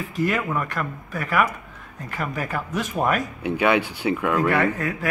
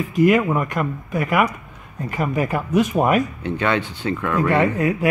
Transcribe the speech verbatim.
gear when I come back up and come back up this way. Engage the synchro ring.